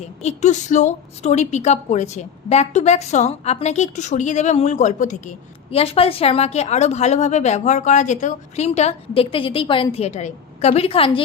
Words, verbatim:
একটু slow story pick up করেছে। Back to back song আপনাকে একটু সরিয়ে দেবে মূল গল্প থেকে। যশপাল শর্মাকে আরও ভালোভাবে ব্যবহার করা যেত ফিল্মটা দেখতে যেতেই পারেন থিয়েটারে। কবির খান যে